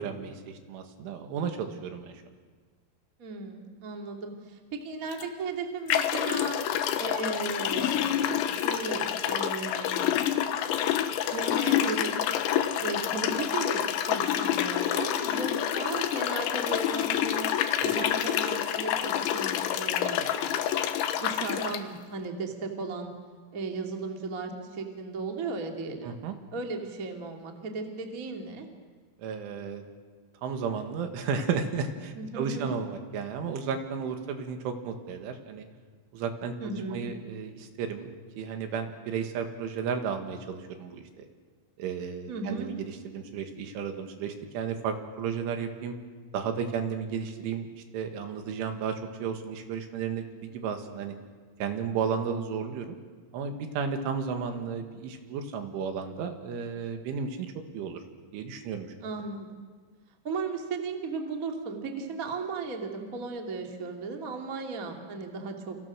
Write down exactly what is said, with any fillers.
öğrenmeyi seçtim aslında. Ona çalışıyorum ben şu an. Hımm, anladım. Peki ilerideki hedefin mesela, eee, şimdi, dışarıdan, hani, destek olan, eee, yazılımcılar şeklinde oluyor ya Hı diyelim. hı. Öyle bir şey mi olmak? Hedeflediğin ne? Eee, tam zamanlı Hı hı. çalışan olmak yani ama uzaktan olursa beni çok mutlu eder. Hani, uzaktan Hı hı. çalışmayı, eee, isterim ki, hani, ben bireysel projeler de almaya çalışıyorum bu işte. Eee, Hı kendimi hı. geliştirdiğim süreçte, iş aradığım süreçte ki, hani, farklı projeler yapayım, daha da kendimi geliştireyim, işte, anlatacağım daha çok şey olsun iş görüşmelerinde gibi gibi aslında, hani, kendimi bu alanda da zorluyorum ama bir tane tam zamanlı bir iş bulursam bu alanda, eee, benim için çok iyi olur diye düşünüyorum şu anda. Anladım. Umarım istediğin gibi bulursun. Peki şimdi Almanya dedin, Polonya'da yaşıyorum dedin. Almanya, hani, daha çok